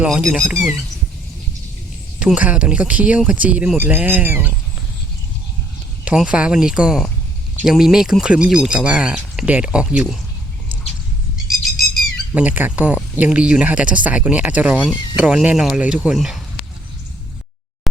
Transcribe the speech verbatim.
ร้อนอยู่นะคะทุกคนทุ่งข้าวตอนนี้ก็เขียวขจีไปหมดแล้วท้องฟ้าวันนี้ก็ยังมีเมฆครึ้มๆอยู่แต่ว่าแดดออกอยู่บรรยากาศก็ยังดีอยู่นะคะแต่ถ้าสายกว่านี้อาจจะร้อนร้อนแน่นอนเลยทุกคน